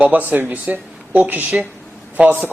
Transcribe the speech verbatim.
baba sevgisi, o kişi fasık